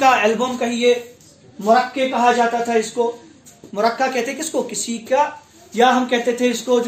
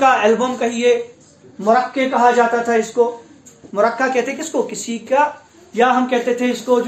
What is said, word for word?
का एल्बम कहिए, मुरक्के कहा जाता था इसको। मुरक्का कहते किसको, किसी का, या हम कहते थे इसको